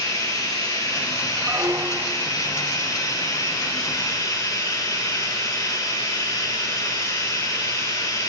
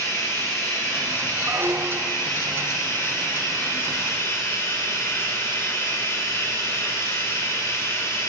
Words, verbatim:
(no speech)